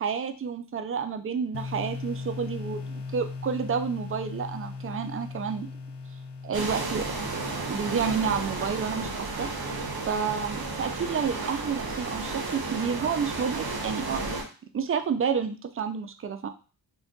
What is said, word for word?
حياتي ومفرّقة ما بين حياتي وشغلي وك كل ده والموبايل، لأ أنا كمان أنا كمان الوقت بيضيع منّي على الموبايل وأنا مش حاسة، ف فأكيد لو الأهل نفسهم أو الشخص الكبير هو مش مُدرك يعني هو مش هياخد باله إن الطفل عنده مشكلة، فاهمة؟